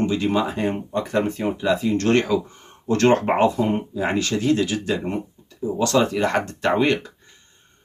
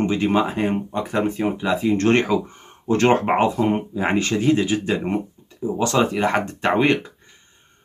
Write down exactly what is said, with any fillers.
بدمائهم، وأكثر من اثنين وثلاثين جرحوا، وجروح بعضهم يعني شديدة جدا وصلت إلى حد التعويق.